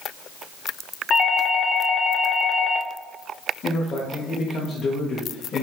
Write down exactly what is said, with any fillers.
In reflecting, he becomes deluded in